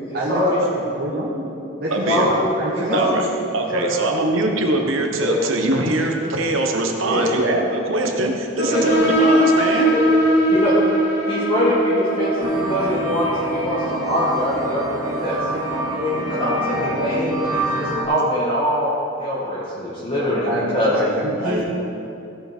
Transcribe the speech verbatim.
A beer? No. Okay, so I'm gonna mute you a beer till till you hear Kale's response. You ask the question. Listen to the response, man. You know, he's running people's faces because he wants he wants to argue. That's when it comes to the name of Jesus. Oh, and all hell breaks loose. Literally, because he